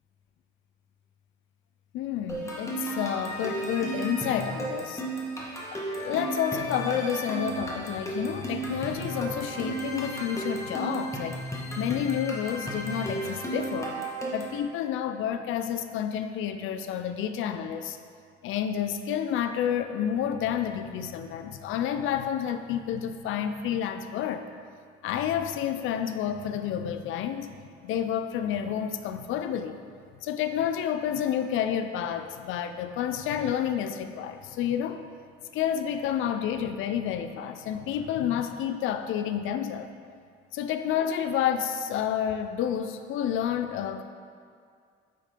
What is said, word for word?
Hmm, it's uh, good, good insight on this. Let's also cover this another topic, like you know, technology is also shaping the future jobs. Like many new roles did not exist before, but people now work as as content creators or the data analysts, and the skill matter more than the degree sometimes. Online platforms help people to find freelance work. I have seen friends work for the global clients. They work from their homes comfortably. So technology opens a new career paths, but the constant learning is required. So you know, skills become outdated very very fast, and people must keep the updating themselves. So technology rewards uh, those who learn uh,